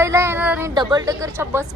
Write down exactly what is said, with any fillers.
येणार आणि डबल डेकरच्या बस